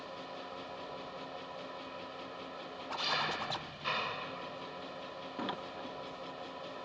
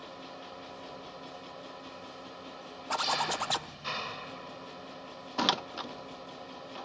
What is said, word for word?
(no speech)